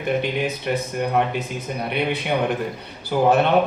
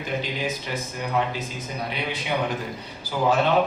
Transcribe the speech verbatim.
Delay, stress, heart disease நிறைய விஷயம் வருது. ஸோ அதனால்